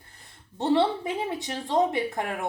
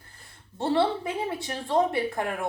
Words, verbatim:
Bunun benim için zor bir karar